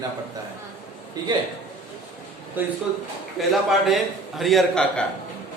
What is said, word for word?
पड़ता है। ठीक है, तो इसको पहला पार्ट है हरिहर काका,